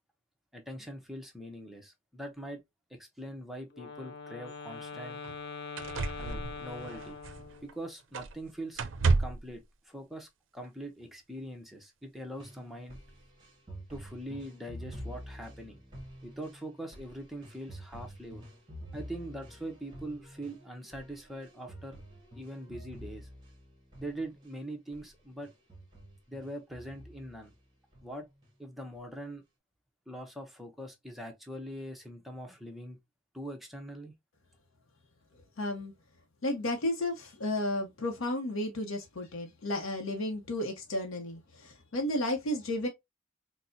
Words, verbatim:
Attention feels meaningless. That might explain why people crave constant I mean, novelty. Because nothing feels complete. Focus complete experiences. It allows the mind to fully digest what's happening. Without focus, everything feels half lived. I think that's why people feel unsatisfied after even busy days. They did many things, but they were present in none. What if the modern loss of focus is actually a symptom of living too externally? um like that is a f- uh, profound way to just put it, like uh, living too externally when the life is driven